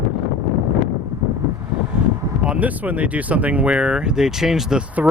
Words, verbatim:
On this one, they do something where they change the throw